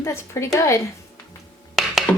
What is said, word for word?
That's pretty good.